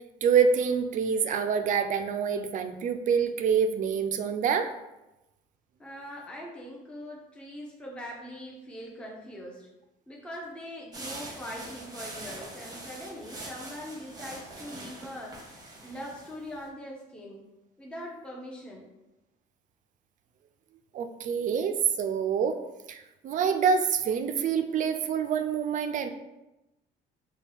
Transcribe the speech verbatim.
Do you think trees ever get annoyed when people crave names on them? Uh, I think uh, trees probably feel confused because they grow quietly for years and suddenly someone decides to leave a love story on their skin without permission. Okay, so why does wind feel playful one moment and